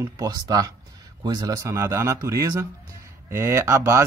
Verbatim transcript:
postar coisas relacionadas à natureza, é a base